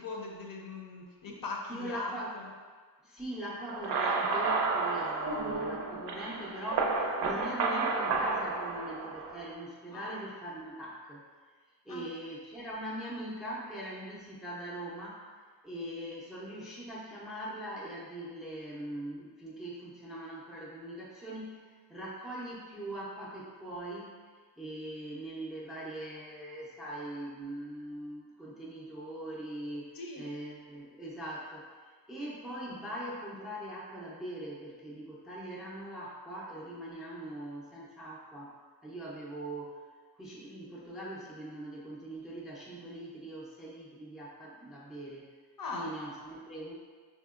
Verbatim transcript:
delle, delle, dei pacchi io di l'acqua, sì, l'acqua corrente, poi ho l'acqua corrente, però non ero neanche in casa in quel momento perché ero in ospedale per farmi un tac. Ah, E c'era una mia amica che era in visita da Roma e sono riuscita a chiamarla e a dirle, mh, finché funzionavano ancora le comunicazioni, raccogli più acqua che puoi e nelle varie, sai, mh, contenitori, sì, eh, esatto. E poi vai a comprare acqua da bere perché dico, taglieranno l'acqua e rimaniamo senza acqua. Io avevo Qui ci- in Portogallo si vendono dei contenitori da cinque litri o sei litri di acqua da bere, quindi ne ah, ho sempre,